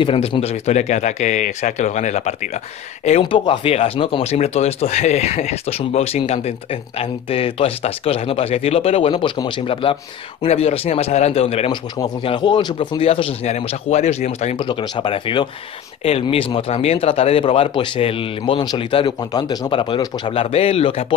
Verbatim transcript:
diferentes puntos de victoria que hará que sea que los gane la partida. Eh, un poco a ciegas, ¿no? Como siempre todo esto de estos unboxing ante, ante todas estas cosas, ¿no? Para así decirlo, pero bueno, pues como siempre habrá una video reseña más adelante donde veremos pues cómo funciona el juego en su profundidad, os enseñaremos a jugar y os diremos también pues lo que nos ha parecido el mismo. También trataré de probar pues el modo en solitario cuanto antes, ¿no? Para poderos pues hablar de él, lo que aporta